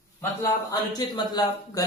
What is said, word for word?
मतलब अनुचित मतलब